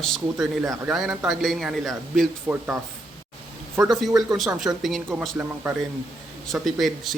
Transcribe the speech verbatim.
scooter nila. Kagaya ng tagline nga nila, built for tough. For the fuel consumption, tingin ko mas lamang pa rin sa tipid si